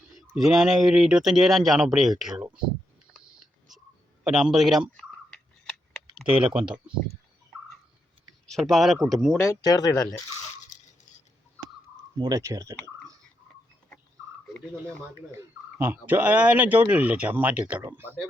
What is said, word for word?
ഇതിന് ഞാൻ ഒരു ഇരുപത്തഞ്ച് ഗ്രാം ചാണകപ്പൊടിയേ കിട്ടിയുള്ളൂ. ഒരു അമ്പത് ഗ്രാം തേയിലക്കൊന്തം, സ്വല്പം അകലക്കൂട്ട് മൂടെ ചേർത്തിടല്ലേ, മൂടെ ചേർത്തിട്ട് ആ എല്ലാം ചോട്ടിലില്ല മാറ്റിയിട്ടോളും.